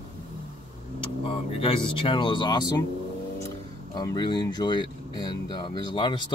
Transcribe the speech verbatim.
Um, your guys' channel is awesome. Um, really enjoy it, and um, there's a lot of stuff